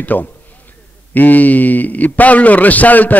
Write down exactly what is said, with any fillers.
Y, y Pablo resalta